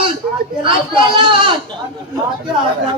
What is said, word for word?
आपल्याला